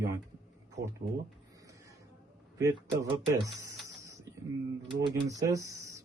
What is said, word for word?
port bu. Bu yerda V P S login ses